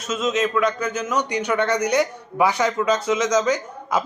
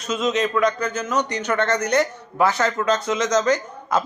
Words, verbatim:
সুযোগ এই প্রোডাক্টের জন্য তিনশো টাকা দিলে বাসায় প্রোডাক্ট চলে যাবে।